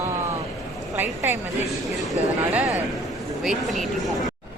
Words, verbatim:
Flight time வந்து இருக்குது, அதனால் வெயிட் பண்ணிகிட்டு இருக்கோம்.